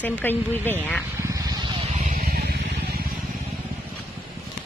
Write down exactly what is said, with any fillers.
Xem kênh vui vẻ.